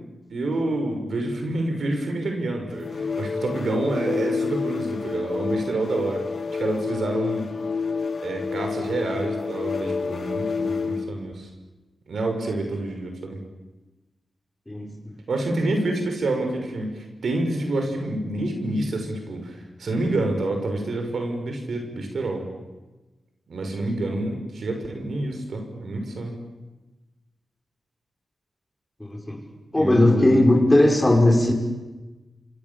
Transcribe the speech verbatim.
Eu vejo filme, vejo filme italiano, tá ligado? Acho que o Top Gun é, é super produzido, tá ligado? É uma besteira da hora. Os caras utilizaram é, caças reais e tal, mas, tipo, muito pensando nisso. Não é algo que você vê todo dia, sabe? Sim, sim. Eu acho que não tem nem efeito especial naquele filme. Tem desse tipo, eu acho que nem início, assim, tipo, se eu não me engano, tá? Talvez esteja falando besteira, besterol. Mas se eu não me engano, não chega a ter nem isso, tá? É muito insano. Sim, sim. Pô, mas eu fiquei muito interessado nesse